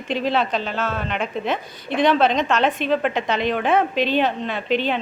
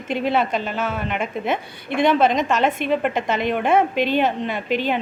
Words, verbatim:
திருவிழாக்கள்லாம் நடக்குது. இதுதான் பாருங்கள், தலை சீவப்பட்ட தலையோட பெரிய பெரிய